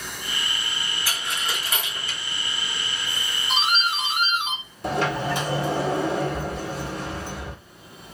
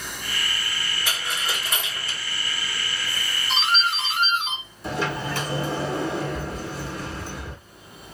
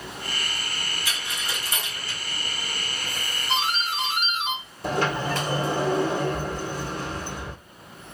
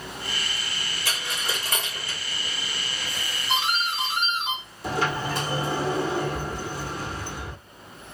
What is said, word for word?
(no speech)